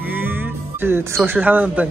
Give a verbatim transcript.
于是说是他们本